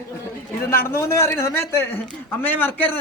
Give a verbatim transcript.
ഇത് നടന്നു എന്ന് പറയുന്ന സമയത്ത് അമ്മയെ മറക്കരുത്.